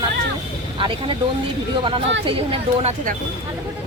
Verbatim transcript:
আর এখানে ড্রোন দিয়ে ভিডিও বানানো হচ্ছে। এখানে ড্রোন আছে, দেখো